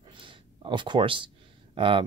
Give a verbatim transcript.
of course. Uh,